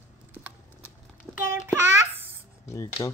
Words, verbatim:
Get a pass. There you go.